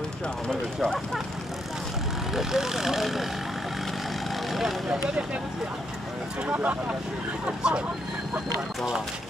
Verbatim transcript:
没有下。有点对不起啊。知道了。